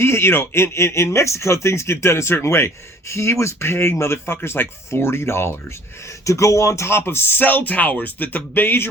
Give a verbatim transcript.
He, you know, in, in, in Mexico, things get done a certain way. He was paying motherfuckers like forty dollars to go on top of cell towers that the major